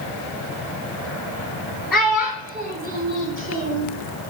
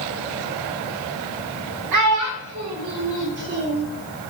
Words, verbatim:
I actually need to.